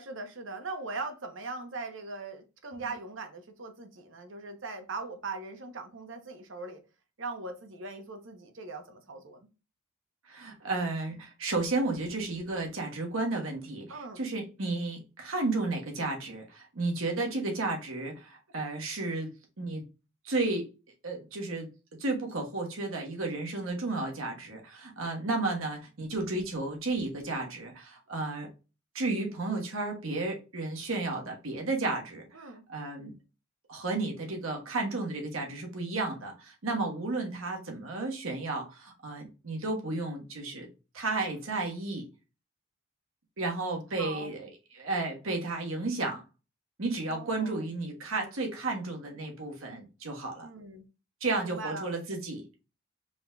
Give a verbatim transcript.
是的，是的。那我要怎么样在这个更加勇敢的去做自己呢？就是在把我把人生掌控在自己手里，让我自己愿意做自己，这个要怎么操作呢？呃，首先我觉得这是一个价值观的问题，就嗯，是你看重哪个价值，你觉得这个价值，呃，是你最呃，就是最不可或缺的一个人生的重要价值，呃，那么呢，你就追求这一个价值，呃，至于朋友圈儿别人炫耀的别的价值，嗯，呃，和你的这个看重的这个价值是不一样的。那么无论他怎么炫耀，呃，你都不用就是太在意，然后好，被哎，被他影响，你只要关注于嗯，你看最看重的那部分就好了，嗯，这样就明白了。活出了自己。